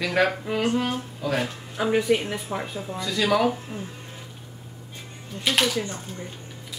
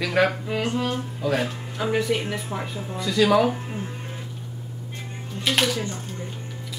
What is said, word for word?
Think that? Mm-hmm. Okay. I'm just eating this part so far. Sissy Mo? Mm. Just Sissy, not hungry.